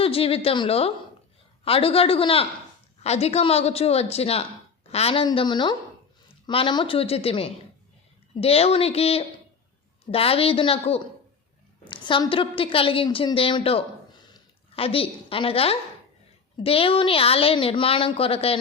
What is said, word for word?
జీవితంలో అడుగడుగున అధికమగుచూ వచ్చిన ఆనందమును మనము చూచితిమి. దేవునికి దావీదునకు సంతృప్తి కలిగించిందేమిటో అది అనగా దేవుని ఆలయ నిర్మాణం కొరకైన